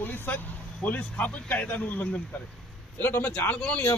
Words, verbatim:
Police જ police ખાતું જ કાયદાનું ઉલ્લંઘન કરે એટલે તમે જાણ કરો ને.